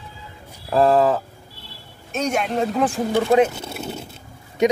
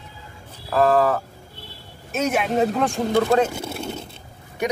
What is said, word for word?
এই জায়গাগুলো সুন্দর করে